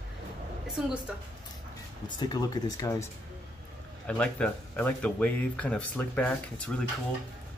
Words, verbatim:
Es un gusto. Let's take a look at this, guys. I like the I like the wave kind of slick back. It's really cool.